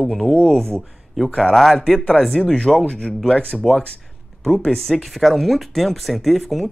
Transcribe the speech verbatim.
jogo novo e o caralho, ter trazido os jogos do Xbox pro P C, que ficaram muito tempo sem ter, ficou muito